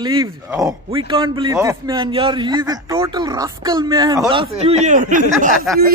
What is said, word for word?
believe. Oh. We can't believe oh. this man, yaar. He is a total rascal man. Last few years. Last few years.